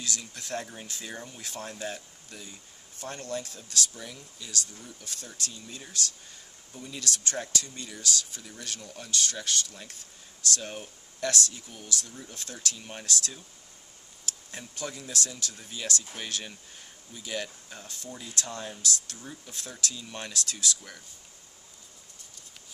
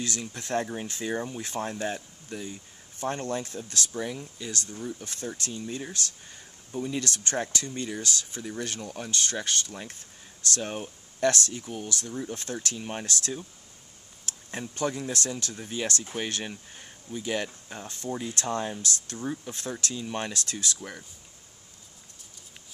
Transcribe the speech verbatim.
Using Pythagorean theorem, we find that the final length of the spring is the root of thirteen meters, but we need to subtract two meters for the original unstretched length. So S equals the root of thirteen minus two. And plugging this into the V S equation, we get uh, forty times the root of thirteen minus two squared.